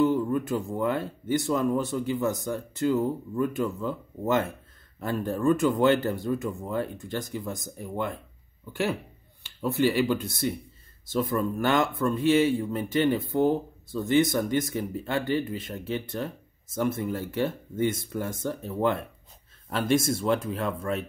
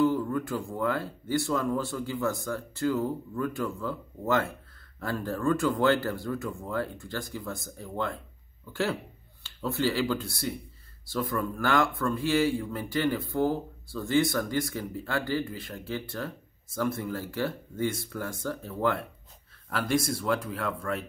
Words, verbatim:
two root of y. This one also give us uh, two root of uh, y. And uh, root of y times root of y, it will just give us a y. Okay? Hopefully you're able to see. So from now, from here, you maintain a four. So this and this can be added. We shall get uh, something like uh, this plus uh, a y. And this is what we have right